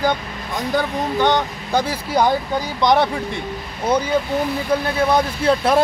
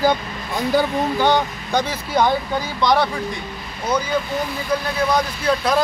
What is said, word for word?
जब अंदर बूम था तब इसकी हाइट करीब बारह फीट थी और ये बूम निकलने के बाद इसकी अठारह